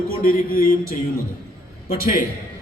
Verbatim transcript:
കൊണ്ടിരിക്കുകയും ചെയ്യുന്നത്. പക്ഷേ